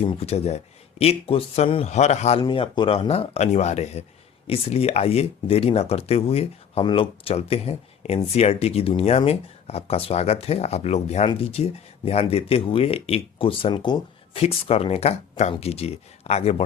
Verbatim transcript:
में पूछा जाए। एक क्वेश्चन हर हाल में आपको रहना अनिवार्य है। इसलिए आइए देरी ना करते हुए हम लोग चलते हैं एनसीईआरटी की दुनिया में। आपका स्वागत है। आप लोग ध्यान दीजिए, ध्यान देते हुए एक क्वेश्चन को फिक्स करने का काम कीजिए। आगे बढ़